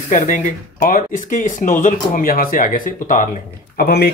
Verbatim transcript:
कर देंगे और इसके इस नोजल को हम यहाँ से आगे से उतार लेंगे। अब हम एक